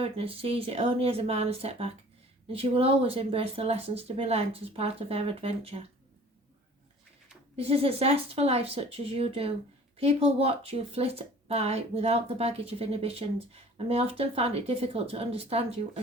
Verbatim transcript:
sees it only as a minor setback, and she will always embrace the lessons to be learnt as part of her adventure. This is a zest for life such as you do. People watch you flit by without the baggage of inhibitions, and may often find it difficult to understand you